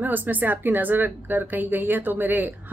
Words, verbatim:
उसमें से आपकी नजर अगर कहीं गई है तो मेरे